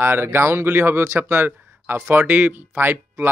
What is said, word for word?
আর গাউনগুলি হবে হচ্ছে আপনার ফর্টি ফাইভ প্লাস।